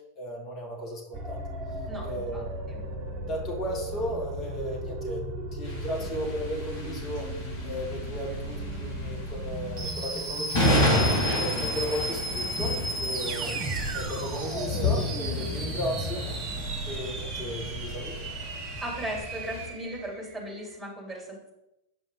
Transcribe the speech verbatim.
eh, non è una cosa scontata. No, eh, infatti. Detto questo, eh, niente, ti ringrazio per aver condiviso eh, le tue abitudini con, con la tecnologia, prendere qualche spunto, che è cosa abbiamo visto, e ti ringrazio e niente, ti saluto. A presto, grazie mille per questa bellissima conversazione.